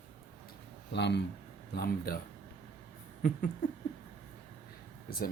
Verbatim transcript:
Lam, lambda. Is that